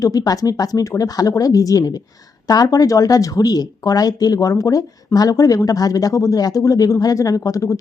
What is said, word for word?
টোপি পাঁচ মিনিট পাঁচ মিনিট করে ভালো করে ভিজিয়ে নেবে। তারপরে জলটা ঝরিয়ে কড়াইয়ে তেল গরম করে ভালো করে বেগুনটা ভাজবে। দেখো বন্ধুরা, এতগুলো বেগুন ভাজার জন্য আমি কতটুকু